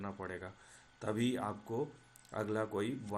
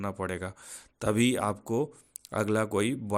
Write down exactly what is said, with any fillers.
करना पड़ेगा, तभी आपको अगला कोई